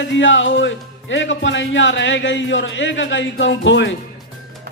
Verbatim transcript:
जिया होए, एक पनैया रह गई और एक गई गऊ खोए।